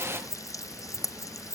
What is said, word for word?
(no speech)